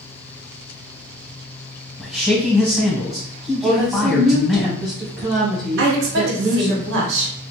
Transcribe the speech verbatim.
By shaking his sandals, he gave fire to men. I'd expected to see her blush.